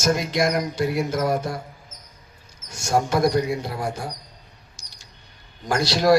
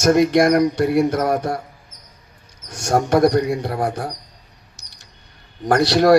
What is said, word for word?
విజ్ఞానం పెరిగిన తర్వాత, సంపద పెరిగిన తర్వాత మనిషిలో